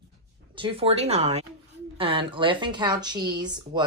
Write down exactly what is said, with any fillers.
two forty-nine, and Laughing Cow cheese was